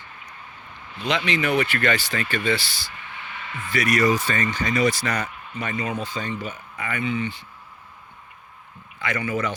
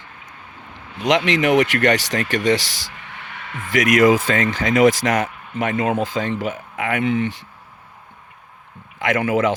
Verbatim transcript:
Let me know what you guys think of this video thing. I know it's not my normal thing, but I'm I don't know what else